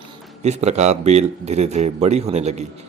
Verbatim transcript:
इस प्रकार बेल धीरे धीरे बड़ी होने लगी